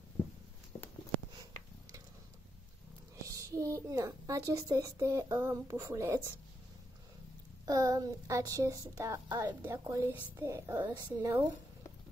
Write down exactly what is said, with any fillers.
Și, na, acesta este um, pufuleț. Um, acesta alb de acolo este uh, Snow.